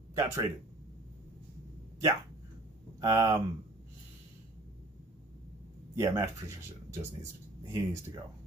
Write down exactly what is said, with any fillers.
got traded. Yeah. Um, yeah, Matt Patricia just needs, he needs to go.